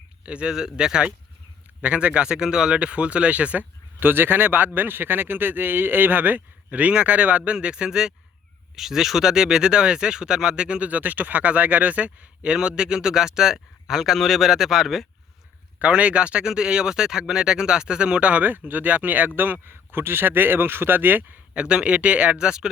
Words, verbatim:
এই যে দেখাই, দেখেন যে গাছে কিন্তু অলরেডি ফুল চলে এসেছে। তো যেখানে বাঁধবেন সেখানে কিন্তু এই এইভাবে রিং আকারে বাঁধবেন। দেখছেন যে যে সুতা দিয়ে বেঁধে দেওয়া হয়েছে, সুতার মধ্যে কিন্তু যথেষ্ট ফাঁকা জায়গা রয়েছে, এর মধ্যে কিন্তু গাছটা হালকা নড়ে বেড়াতে পারবে। কারণ এই গাছটা কিন্তু এই অবস্থায় থাকবে না, এটা কিন্তু আস্তে আস্তে মোটা হবে। যদি আপনি একদম খুঁটির সাথে এবং সুতা দিয়ে একদম এটে অ্যাডজাস্ট করে